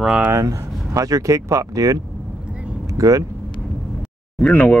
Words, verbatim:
Ron, how's your cake pop, dude? Good? We don't know what